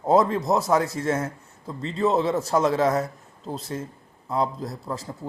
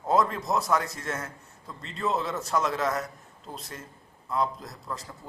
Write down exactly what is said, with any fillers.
और भी बहुत सारी चीज़ें हैं। तो वीडियो अगर अच्छा लग रहा है तो उसे आप जो है प्रश्न